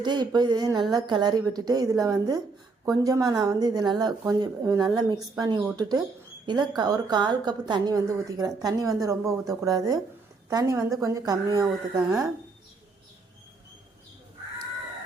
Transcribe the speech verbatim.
இப்போ இது நல்லா கிளறி விட்டுட்டு இதில் வந்து கொஞ்சமாக நான் வந்து இது நல்லா கொஞ்சம் நல்லா மிக்ஸ் பண்ணி விட்டுட்டு இதில் க ஒரு கால் கப்பு தண்ணி வந்து ஊற்றிக்கிறேன். தண்ணி வந்து ரொம்ப ஊற்றக்கூடாது, தண்ணி வந்து கொஞ்சம் கம்மியாக ஊற்றிக்கோங்க.